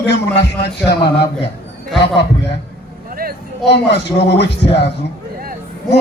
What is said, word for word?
Mu national chairman Abga, Kappa player, almost over which tears.